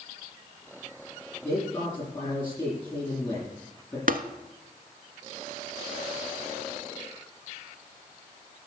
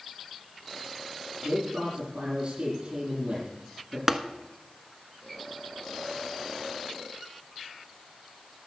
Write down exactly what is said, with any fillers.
They thought the fire escape came and went, but